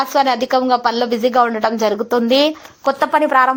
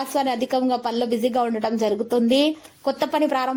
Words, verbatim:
వారిని అధికంగా పనిలో బిజీగా ఉండటం జరుగుతుంది. కొత్త పని ప్రారంభం